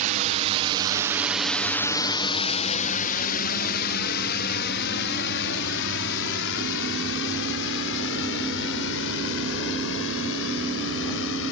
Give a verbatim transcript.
(no speech)